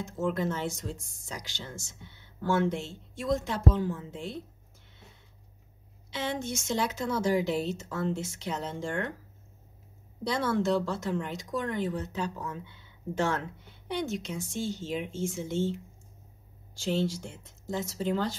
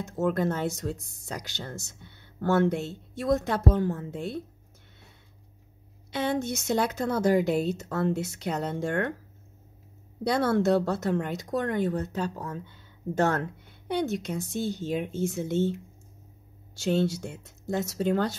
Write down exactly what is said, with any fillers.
organized with sections. Monday, you will tap on Monday and you select another date on this calendar. Then on the bottom right corner you will tap on Done, and you can see here easily changed it. That's pretty much